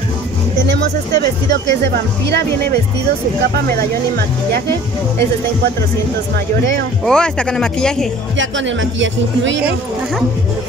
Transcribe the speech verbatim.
Tenemos este vestido que es de vampira, viene vestido, su capa, medallón y maquillaje. Este está en cuatrocientos mayoreo. Oh, está con el maquillaje. Ya con el maquillaje incluido. Okay. Ajá.